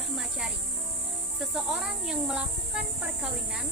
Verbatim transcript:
Brahmacari. Seseorang yang melakukan perkawinan